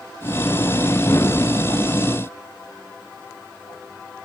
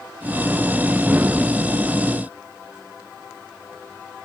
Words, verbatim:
(no speech)